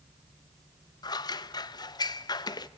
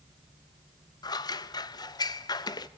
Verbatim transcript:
(no speech)